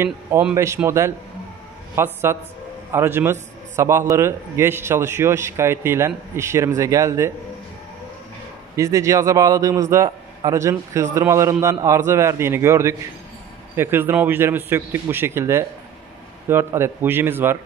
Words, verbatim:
on beş model Passat aracımız sabahları geç çalışıyor şikayetiyle iş yerimize geldi. Biz de cihaza bağladığımızda aracın kızdırmalarından arıza verdiğini gördük ve kızdırma bujilerimizi söktük. Bu şekilde dört adet bujimiz var.